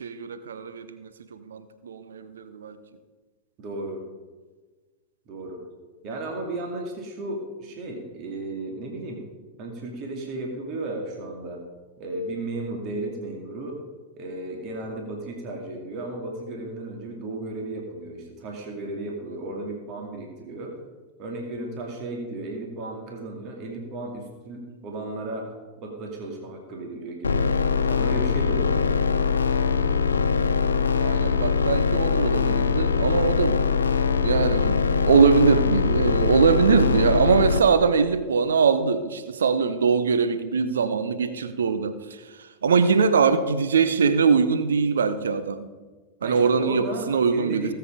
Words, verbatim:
şeye göre karar verilmesi çok mantıklı olmayabilirdi belki. Doğru. Doğru. Yani ama bir yandan işte şu şey e, ne bileyim hani Türkiye'de şey yapılıyor ya şu anda e, bir memur, devlet memuru e, genelde Batı'yı tercih ediyor ama Batı görevinden önce bir Doğu görevi yapılıyor. İşte taşra görevi yapılıyor. Orada bir puan biriktiriyor. Örnek veriyorum taşraya gidiyor. elli puan kazanıyor. elli puan üstü olanlara Batı'da çalışma hakkı veriliyor gibi. Böyle bir şey yok. Bak belki olabilir ama o da yani olabilir mi? Olabilir ya ama mesela adam elli puanı aldı. İşte sallıyorum Doğu görevi gibi zamanını geçirdi orada. Ama yine de abi gideceği şehre uygun değil belki adam. Hani oranın yapısına uygun değil.